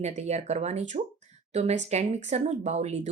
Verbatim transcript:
ને તૈયાર કરવાની છું. તો મેં સ્ટેન્ડ મિક્સરનું જ બાઉલ લીધું